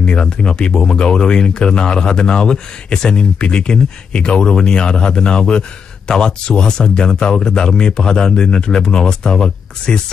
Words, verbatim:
නිරන්තරයෙන් අපි බොහොම ගෞරවයෙන් කරන ආරාධනාව එසැනින් පිළිගෙන ඒ ගෞරවනීය ආරාධනාව තවත් සුවහසක් ජනතාවකට ධර්මයේ පහදා දෙන්නට ලැබුණු අවස්ථාවක්